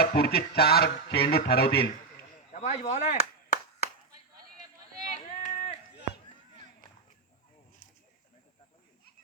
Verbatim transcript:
पुढचे चार चेंडू ठरवतील.